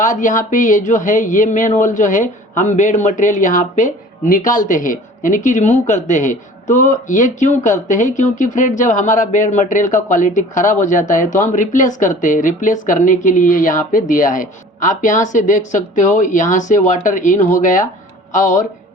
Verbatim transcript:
बाद यहाँ पे ये जो है ये मेन वॉल जो है हम बेड मटेरियल यहाँ पे निकालते हैं, यानी कि रिमूव करते हैं। तो ये क्यों करते हैं? क्योंकि फ्रेंड जब हमारा बेड मटेरियल का क्वालिटी ख़राब हो जाता है तो हम रिप्लेस करते हैं, रिप्लेस करने के लिए यहाँ पे दिया है। आप यहाँ से देख सकते हो, यहाँ से वाटर इन हो गया और